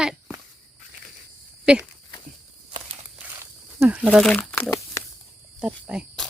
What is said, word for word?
ไปแล้วก็โดดตัดไป